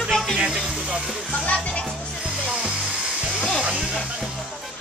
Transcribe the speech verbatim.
Bakla, tinext ko sa